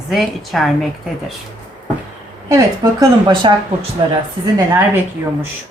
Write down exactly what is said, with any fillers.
içermektedir. Evet, bakalım Başak burçları sizi neler bekliyormuş.